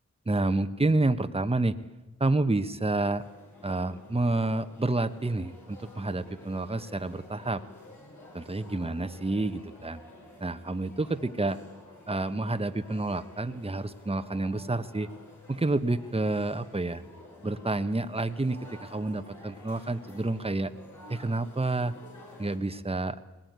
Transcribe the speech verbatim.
Nah, mungkin yang pertama nih, kamu bisa, eee, me berlatih nih untuk menghadapi penolakan secara bertahap. Contohnya gimana sih gitu kan. Nah, kamu itu ketika, eee, menghadapi penolakan, nggak harus penolakan yang besar sih. Mungkin lebih ke apa ya, bertanya lagi nih ketika kamu mendapatkan penolakan cenderung kayak, "Eh, kenapa nggak bisa